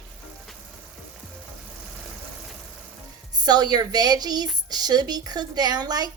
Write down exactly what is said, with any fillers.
So your veggies should be cooked down like